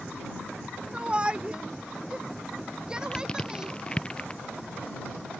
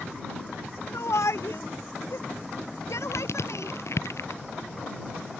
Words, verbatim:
Who are you? Get away from me!